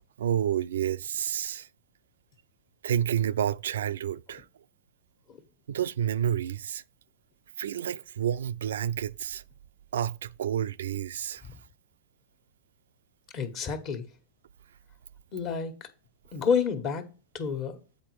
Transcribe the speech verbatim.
Oh, yes. Thinking about childhood, those memories feel like warm blankets after cold days. Exactly. Like going back to